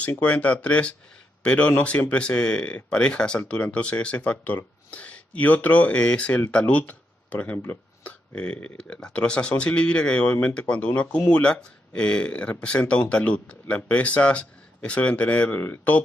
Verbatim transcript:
cincuenta, tres, pero no siempre se pareja a esa altura, entonces ese factor. Y otro es el talud, por ejemplo. Eh, las trozas son silídricas que obviamente cuando uno acumula eh, representa un talud. Las empresas eh, suelen tener todo